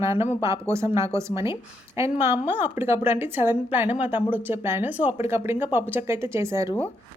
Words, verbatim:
నాన్న మా పాప కోసం నా కోసమని. అండ్ మా అమ్మ అప్పటికప్పుడు అంటే సడన్ ప్లాన్, మా తమ్ముడు వచ్చే ప్లాన్. సో అప్పటికప్పుడు ఇంకా పప్పు చెక్క అయితే చేశారు.